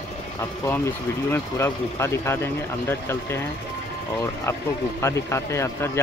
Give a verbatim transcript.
आपको हम इस वीडियो में पूरा गुफा दिखा देंगे। अंदर चलते हैं और आपको गुफा दिखाते हैं। अंदर जा